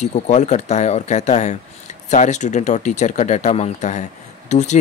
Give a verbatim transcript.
को कॉल करता है और कहता है सारे स्टूडेंट और टीचर का डाटा मांगता है। दूसरी